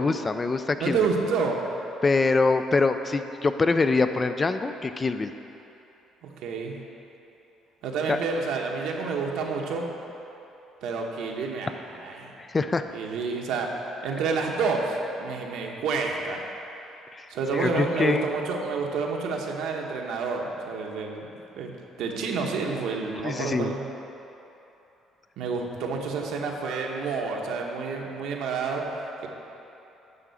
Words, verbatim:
Me gusta, me gusta ¿No Kill te Bill. gustó? Pero, pero sí, yo preferiría poner Django que Kill Bill. Ok. Yo también pienso, o sea, a mí Django me gusta mucho, pero Kill Bill me... Kill Bill, o sea, entre las dos me, me cuesta. Sobre todo porque me, me, gustó mucho, me gustó mucho la escena del entrenador, o sea, del, del, del chino, sí, fue el, sí, sí, sí. Me gustó mucho esa escena, fue muy, o sea, muy, muy de mi agrado.